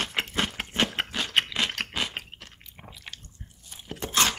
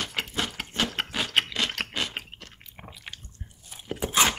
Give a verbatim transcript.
(no speech)